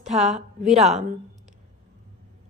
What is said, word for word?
था विराम।